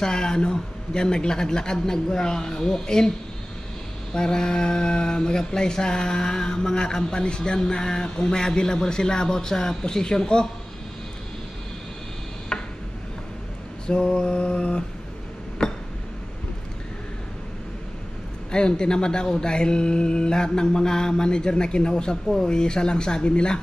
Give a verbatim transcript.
sa ano, diyan naglakad-lakad, nag-walk-in uh, para mag-apply sa mga companies diyan na uh, kung may available sila about sa position ko. So ayun, tinamad ako dahil lahat ng mga manager na kinausap ko, isa lang sabi nila,